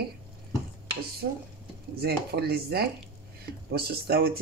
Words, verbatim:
بصوا زي الفل ازاي. بصوا استوت